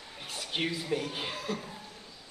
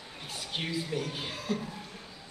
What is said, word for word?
Excuse me.